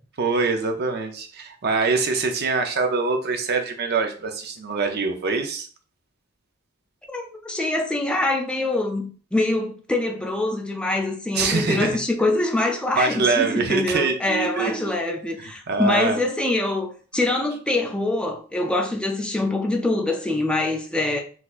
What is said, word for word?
Foi, exatamente. Mas aí você, você tinha achado outras séries melhores pra assistir no lugar de You, foi isso? Achei assim, ai, meio, meio tenebroso demais, assim. Eu prefiro assistir coisas mais Mais light, leve, entendeu? entendi, É, mais entendi. leve. Mas Ah, assim, eu, tirando terror, eu gosto de assistir um pouco de tudo, assim, mas é.